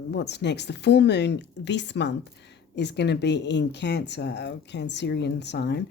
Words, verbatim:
What's next? The full moon this month is going to be in Cancer, or Cancerian sign.